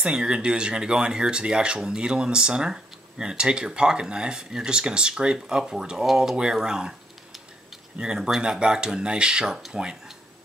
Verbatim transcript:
thing you're going to do is you're going to go in here to the actual needle in the center. You're going to take your pocket knife and you're just going to scrape upwards all the way around. And you're going to bring that back to a nice sharp point.